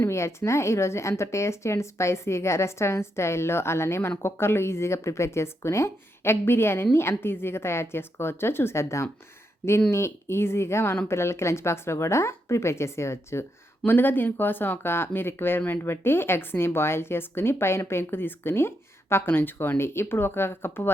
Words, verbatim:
మీ అర్చన ఈరోజు ఎంతో tasty and స్పైసీగా రెస్టారెంట్ స్టైల్లో అలానే మనం కుక్కర్లో ఈజీగా ప్రిపేర్ చేసుకునే ఎగ్ బిర్యానీని ఎంత ఈజీగా తయారు చేసుకోవచ్చో చూసేద్దాం. దీన్ని ఈజీగా మనం పిల్లలకి లంచ్ బాక్స్లో కూడా ప్రిపేర్ చేసేయచ్చు. ముందుగా దీనికోసం ఒక మీ రిక్వైర్మెంట్ బట్టి ఎగ్స్ని బాయిల్ చేసుకుని పైన పెంకు తీసుకుని పక్కన ఉంచుకోండి. ఇప్పుడు ఒక కప్పు